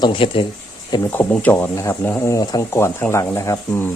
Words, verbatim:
ต้องเฮ็ดให้ให้มันครบวงจรนะครับเนาะทั้งก่อนทั้งหลังนะครับอืม